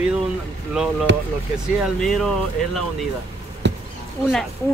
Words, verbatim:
Lo, lo, lo que sí admiro es la unidad. Una, o sea,